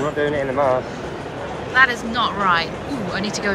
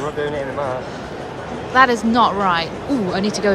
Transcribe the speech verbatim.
I'm not doing it anymore. That is not right. Ooh, I need to go